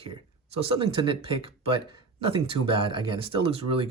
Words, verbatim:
here. So something to nitpick, but nothing too bad. Again, it still looks really good.